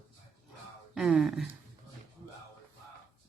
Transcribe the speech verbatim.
อ่า